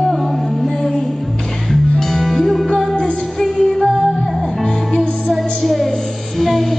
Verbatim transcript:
You got this fever, you're such a snake.